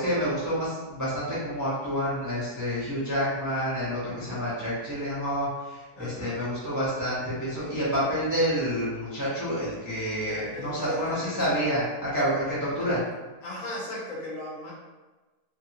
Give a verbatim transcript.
Sí, me gustó más, bastante cómo actúan este, Hugh Jackman, el otro que se llama Jack Gyllenhaal. Este, me gustó bastante, pienso. Y el papel del muchacho, el que no sabía, bueno, sí sabía, acá, el que tortura. Ajá, exacto, que lo ama.